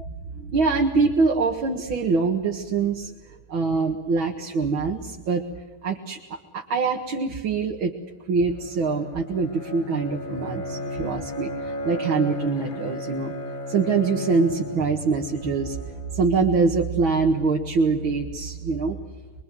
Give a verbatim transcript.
Yeah, and people often say long distance uh, lacks romance, but actu- I I actually feel it creates, um, I think, a different kind of romance, if you ask me, like handwritten letters, you know. Sometimes you send surprise messages, sometimes there's a planned virtual dates, you know.